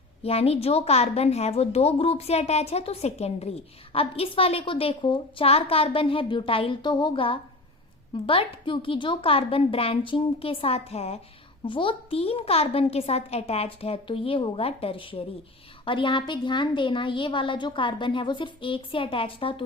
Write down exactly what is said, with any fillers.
यानी जो कार्बन है वो दो ग्रुप से अटैच है तो सेकेंडरी। अब इस वाले को देखो, चार कार्बन है, ब्यूटाइल तो होगा, बट क्योंकि जो कार्बन ब्रांचिंग के साथ है वो तीन कार्बन के साथ अटैच्ड है तो ये होगा टर्शियरी। और यहाँ पे ध्यान देना, ये वाला जो कार्बन है वो सिर्फ एक से अटैच था तो